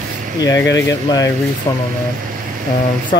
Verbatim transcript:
Yeah, I gotta get my refund on that. Um, from